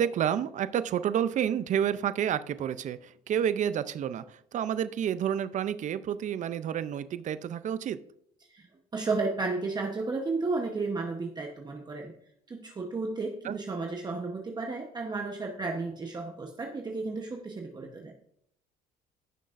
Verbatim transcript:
দেখলাম একটা ছোট ডলফিন ঢেউয়ের ফাঁকে আটকে পড়েছে। কেউ এগিয়ে যাচ্ছিল না। তো আমাদের কি এ ধরনের প্রাণীকে প্রতি মানে ধরেন নৈতিক দায়িত্ব থাকা উচিত? অসহায় প্রাণীকে সাহায্য করা কিন্তু অনেকেরই মানবিক দায়িত্ব মনে করেন। তো ছোট উদ্যোগ আচ্ছা। কিন্তু সমাজে সহানুভূতি বাড়ায় আর মানুষ আর প্রাণীর যে সহাবস্থান এটাকে কিন্তু শক্তিশালী করে তোলে।